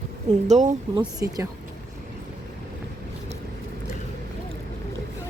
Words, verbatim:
до Моссіті.